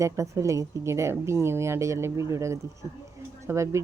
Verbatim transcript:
একটা চলে গেছি গেলে বিয়ে হয়ে আডে গেলে ভিডিওটাকে দিচ্ছি সবাই।